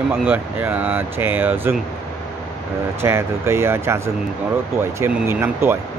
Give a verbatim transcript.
Mọi người, đây là chè rừng, chè từ cây trà rừng có độ tuổi trên một nghìn năm tuổi.